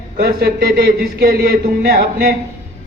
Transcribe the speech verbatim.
कर सकते थे, जिसके लिए तुमने अपने